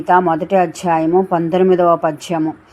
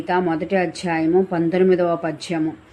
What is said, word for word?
గీత మొదటి అధ్యాయము పంతొమ్మిదవ పద్యము.